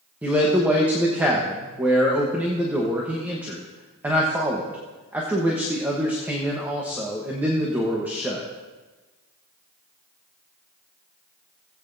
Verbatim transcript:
He led the way to the cabin, where, opening the door, he entered, and I followed, after which the others came in also, and then the door was shut.